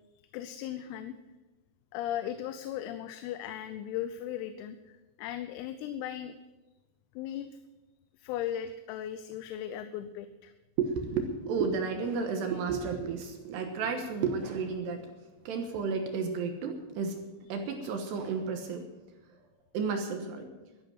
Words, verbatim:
Christine Hun. Uh, it was so emotional and beautifully written, and anything by me Follett uh, is usually a good bet. Oh, The Nightingale is a masterpiece. I cried so much reading that. Ken Follett is great too. His epics are so impressive, immersive. Sorry.